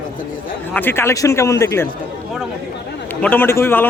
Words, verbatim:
আজকে কালেকশন কেমন দেখলেন? মোটামুটি খুবই ভালো।